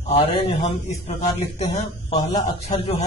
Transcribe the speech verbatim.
orange हम इस प्रकार लिखते हैं, पहला अक्षर जो है